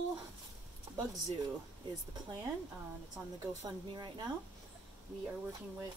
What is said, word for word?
Bug Zoo is the plan. Um, it's on the GoFundMe right now. We are working with